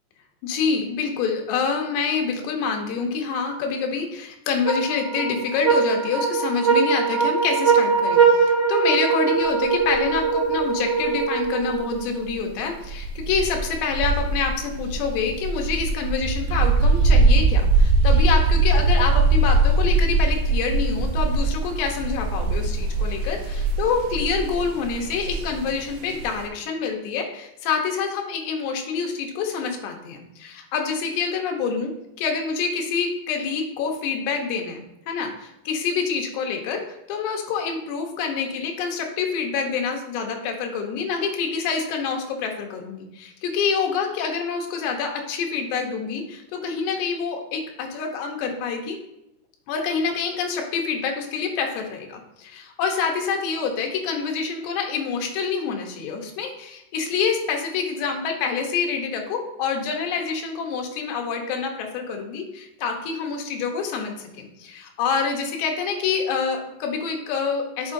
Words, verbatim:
जी, बिल्कुल। अ, मैं बिल्कुल मानती हूँ कि हाँ, कभी-कभी कन्वर्सेशन इतनी डिफ़िकल्ट हो जाती है, उसको समझ में नहीं आता कि हम कैसे स्टार्ट करें। तो मेरे अकॉर्डिंग ये होता है कि पहले ना आपको अपना ऑब्जेक्टिव डिफाइन करना बहुत ज़रूरी होता है, क्योंकि सबसे पहले आप अपने आप से पूछोगे कि मुझे इस कन्वर्सेशन का आउटकम चाहिए क्या? तभी आप क्योंकि अगर आप अपनी बातों को लेकर ही पहले क्लियर नहीं हो, तो आप दूसरों को क्या समझा पाओगे उस चीज़ को लेकर? तो क्लियर गोल होने से एक कन्वर्सेशन पे एक डायरेक्शन मिलती है, साथ ही साथ हम एक इमोशनली उस चीज़ को समझ पाते हैं। अब जैसे कि अगर मैं बोलूँ कि अगर मुझे किसी कलीग को फीडबैक देना है, है ना? किसी भी चीज़ को लेकर, तो मैं उसको इम्प्रूव करने के लिए कंस्ट्रक्टिव फीडबैक देना ज़्यादा प्रेफ़र करूँगी, ना कि क्रिटिसाइज़ करना उसको प्रेफ़र करूँगी। क्योंकि ये होगा कि अगर मैं उसको ज़्यादा अच्छी फीडबैक दूँगी, तो कहीं न कहीं वो एक अच्छा काम कर पाएगी और कहीं न कहीं कंस्ट्रक्टिव फीडबैक उसके लिए प्रेफ़र रहेगा। और साथ ही साथ ये होता है कि कन्वर्सेशन को ना इमोशनल नहीं होना चाहिए उसमें, इसलिए स्पेसिफिक एग्ज़ाम्पल पहले से ही रेडी रखो और जनरलाइज़ेशन को मोस्टली मैं अवॉइड करना प्रेफ़र करूँगी, ताकि हम उस चीज़ों को समझ सकें। और जैसे कहते हैं ना कि अ, कभी कोई क ऐसा